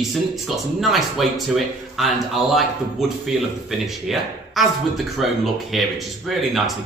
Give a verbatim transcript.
It's got some nice weight to it, and I like the wood feel of the finish here, as with the chrome look here, which is really nicely